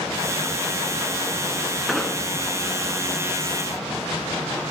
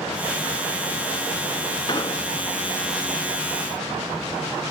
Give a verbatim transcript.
(no speech)